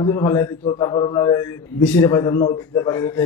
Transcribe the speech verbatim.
ভালো দিত তারপর আমরা বিসিরে পাইতাম না দিতে পারি